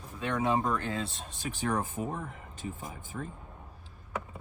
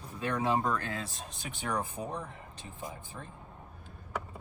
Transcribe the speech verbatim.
Their number is six zero four, two five three,